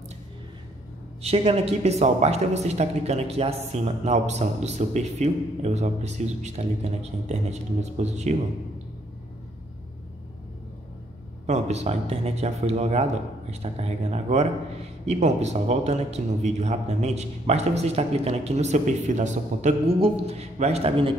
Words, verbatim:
Chegando aqui, pessoal, basta você estar clicando aqui acima na opção do seu perfil. Eu só preciso estar ligando aqui a internet do meu dispositivo. Pronto, pessoal, a internet já foi logada, vai estar carregando agora. E bom, pessoal, voltando aqui no vídeo rapidamente, basta você estar clicando aqui no seu perfil da sua conta Google, vai estar vindo aqui